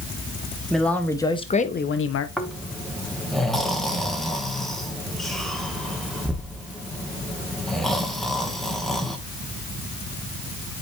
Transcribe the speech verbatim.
Milan rejoiced greatly when he marked.